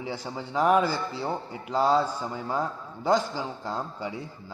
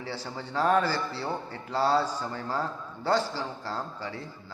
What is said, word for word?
મૂલ્ય સમજનાર વ્યક્તિઓ એટલા જ સમયમાં દસ ગણું કામ કરી